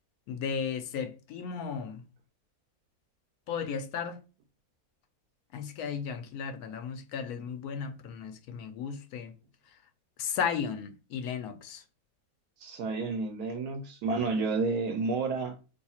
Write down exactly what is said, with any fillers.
De séptimo podría estar. Es que hay Yankee, la verdad, la música de él es muy buena, pero no es que me guste. Zion y Lennox. Zion y Lennox. Mano, yo de Mora.